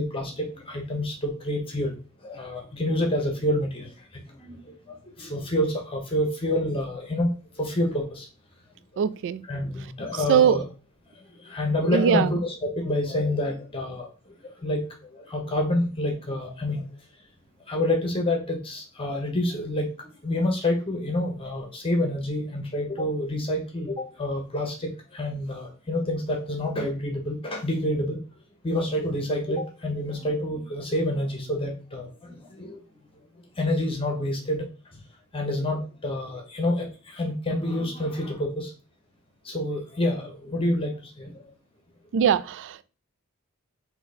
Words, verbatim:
plastic items to create fuel. Uh, you can use it as a fuel material, like for fuel, uh, fuel, fuel uh, you know, for fuel purpose. Okay. And uh, So, and I would like to yeah. conclude this topic by saying that, uh, like, uh, carbon, like, uh, I mean, I would like to say that it's uh, reduce, like, we must try to, you know, uh, save energy and try to recycle uh, plastic and, uh, you know, things that is not degradable. Degradable. We must try to recycle it, and we must try to uh, save energy so that uh, energy is not wasted and is not, uh, you know, and can be used in a future purpose. So yeah, what do you like to say? Yeah.